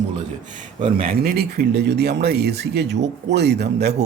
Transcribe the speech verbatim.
বলেছে। এবার ম্যাগনেটিক ফিল্ডে যদি আমরা এসিকে যোগ করে দিতাম, দেখো